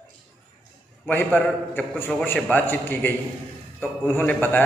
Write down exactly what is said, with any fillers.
वहीं पर जब कुछ लोगों से बातचीत की गई तो उन्होंने बताया